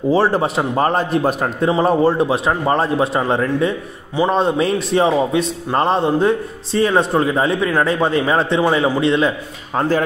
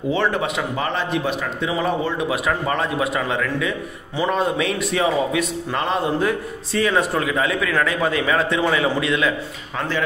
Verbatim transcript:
old bus stand Balaji bus stand, Tirumala old bus stand Balaji bus ஸ்டாண்டில் ரெண்டு, மூணாவது மெயின் சிஆர் ஆஃபீஸ், நாலாவது வந்து சிஎன்எஸ் டோல்கேட் அலிப்பிரி நடைபாதை மேலே திருமலையில் முடியுதில்ல அந்த